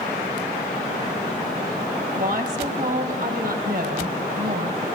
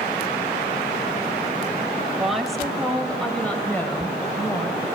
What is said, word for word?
Why so cold? I do not know.